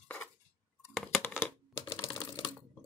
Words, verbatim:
(no speech)